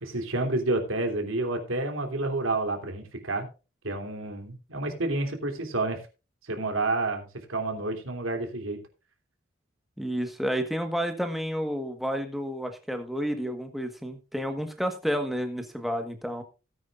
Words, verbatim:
esses chambres de hotéis ali, ou até uma vila rural lá pra gente ficar, que é um, é uma experiência por si só, né? Você morar, você ficar uma noite num lugar desse jeito. Isso. Aí tem o vale também, o vale do, acho que é Loire, alguma coisa assim. Tem alguns castelos, né, nesse vale, então.